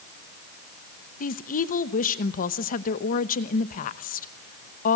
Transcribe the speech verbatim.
These evil wish impulses have their origin in the past.